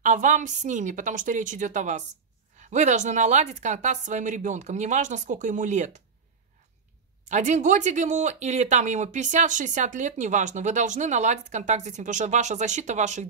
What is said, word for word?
а вам с ними, потому что речь идет о вас. Вы должны наладить контакт с своим ребенком, неважно, сколько ему лет. Один годик ему или там ему пятьдесят-шестьдесят лет, неважно. Вы должны наладить контакт с детьми, потому что ваша защита ваших детей.